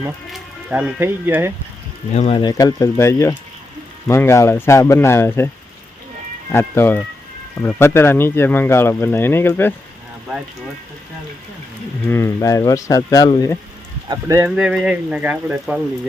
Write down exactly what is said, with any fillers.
ચાલુ થઈ ગયો છે અમારે કલ્પેશભાઈ જો મંગાળો શા બનાવે છે આ તો આપણે પતરા નીચે મંગાળો બનાવે નહીં કલ્પેશ હમ બહાર વરસાદ ચાલુ છે આપણે અંદર આપણે પલળી